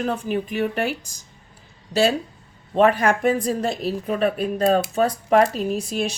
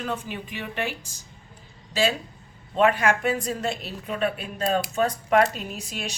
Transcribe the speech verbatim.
of nucleotides. Then what happens in the introduction in the first part, initiation